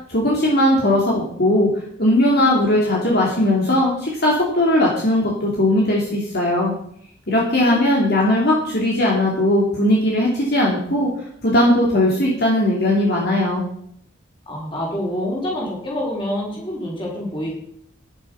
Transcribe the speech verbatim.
조금씩만 덜어서 먹고 음료나 물을 자주 마시면서 식사 속도를 맞추는 것도 도움이 될 수 있어요. 이렇게 하면 양을 확 줄이지 않아도 분위기를 해치지 않고 부담도 덜 수 있다는 의견이 많아요. 아, 나도 혼자만 적게 먹으면 친구 눈치가 좀 보이긴